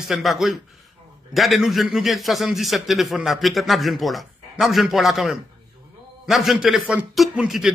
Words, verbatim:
Regardez, nous nous avons soixante-dix-sept téléphones là, peut-être nous avons jeune pour là. Nous avons jeune pour là quand même. Nous avons jeune téléphone, tout le monde qui était